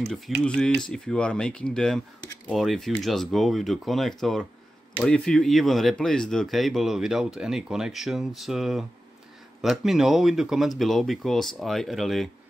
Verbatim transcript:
the fuses if you are making them, or if you just go with the connector, or if you even replace the cable without any connections. Uh, let me know in the comments below, because I really